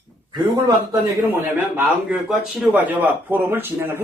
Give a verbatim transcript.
교육을 받았다는 얘기는 뭐냐면 마음교육과 치료과제와 포럼을 진행을